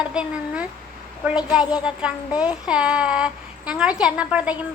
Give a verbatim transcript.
അവിടെ നിന്ന് പുള്ളിക്കാരിയൊക്കെ കണ്ട് ഞങ്ങൾ ചെന്നപ്പോഴത്തേക്കും